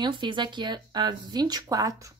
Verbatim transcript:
Eu fiz aqui as vinte e quatro